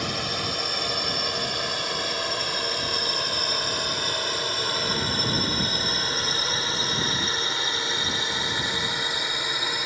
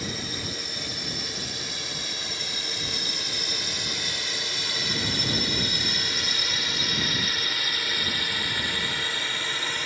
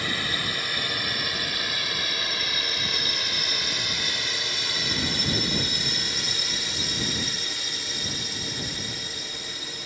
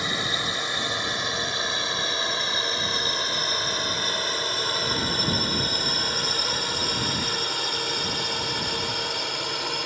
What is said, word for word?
(no speech)